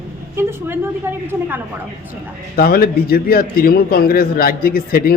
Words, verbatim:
কিন্তু শুভেন্দু অধিকারীর পিছনে কেন পড়া হচ্ছে না? তাহলে বিজেপি আর তৃণমূল কংগ্রেস রাজ্যে কি সেটিং